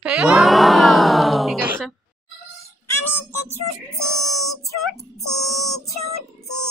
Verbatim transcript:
ঠিক আছে।